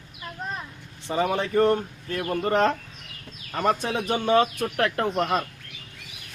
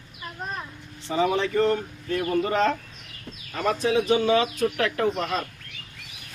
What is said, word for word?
আসসালামু আলাইকুম প্রিয় বন্ধুরা, আমার চ্যানেলের জন্য ছোট্ট একটা উপহার।